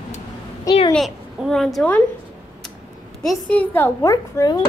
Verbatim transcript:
internet runs on. This is the workroom.